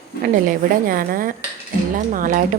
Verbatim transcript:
കണ്ടില്ലേ, ഇവിടെ ഞാൻ എല്ലാം നാലായിട്ട്